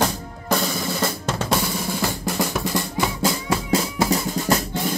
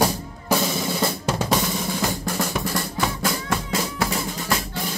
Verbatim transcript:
(no speech)